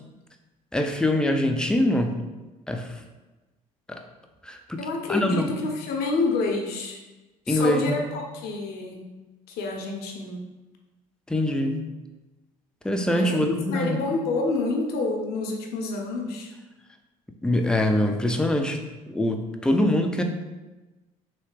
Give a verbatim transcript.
É filme argentino? É... é- porque- Eu Ah, não, acredito que não. o filme é em inglês. Só o Inglês, né? diretor que, que é argentino. Entendi. Interessante, Essa vou dar uma série olhada. bombou muito nos últimos anos. É, meu, impressionante. O, todo mundo quer